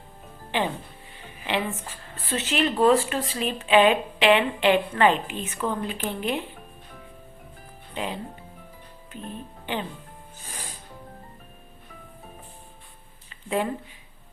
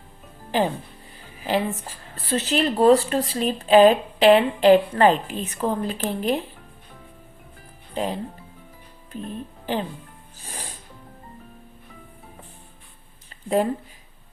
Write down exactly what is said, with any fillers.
M. And Sushil goes to sleep at ten at night. इसको हम लिखेंगे ten p m. Then